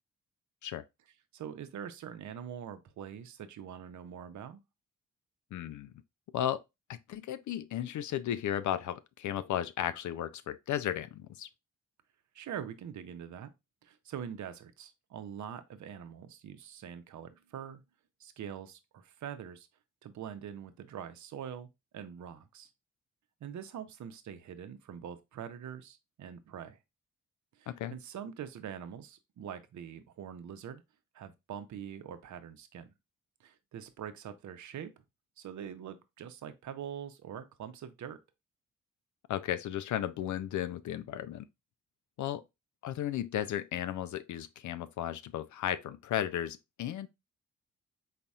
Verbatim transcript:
Sure. So, is there a certain animal or place that you want to know more about? Hmm. Well, I think I'd be interested to hear about how camouflage actually works for desert animals. Sure, we can dig into that. So, in deserts, a lot of animals use sand colored fur, scales, or feathers to blend in with the dry soil and rocks. And this helps them stay hidden from both predators and prey. Okay. And some desert animals, like the horned lizard, have bumpy or patterned skin. This breaks up their shape so they look just like pebbles or clumps of dirt. Okay, so just trying to blend in with the environment. Well, are there any desert animals that use camouflage to both hide from predators and